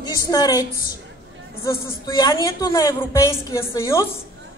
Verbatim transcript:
годишна реч за състоянието на Европейския съюз